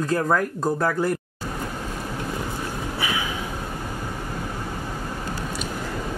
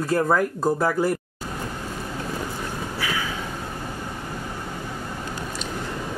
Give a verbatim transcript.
You get right, go back later.